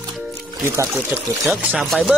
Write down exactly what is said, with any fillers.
Kita kucek-kucek sampai